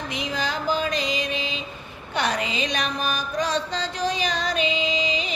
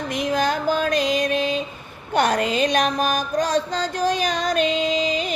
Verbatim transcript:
દીવા બળે રે, કારેલામાં કૃષ્ણ જોયા રે.